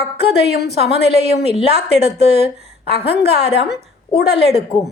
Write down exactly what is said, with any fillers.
പക്വതയും സമനിലയും ഇല്ലാത്തിടത്ത് അഹങ്കാരം ഉടലെടുക്കും.